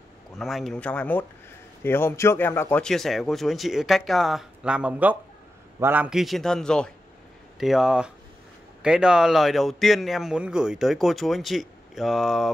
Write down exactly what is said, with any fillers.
của năm hai nghìn không trăm hai mươi mốt. Thì hôm trước em đã có chia sẻ với cô chú anh chị cách uh, làm mầm gốc và làm ki trên thân rồi. Thì uh, cái uh, lời đầu tiên em muốn gửi tới cô chú anh chị uh,